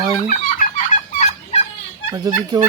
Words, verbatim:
হয়নি। আর যদি কেউ